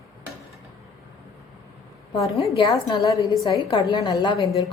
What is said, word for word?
பாருங்கள், கேஸ் நல்லா ரிலீஸ் ஆகி கடலை நல்லா வெந்திருக்கும்.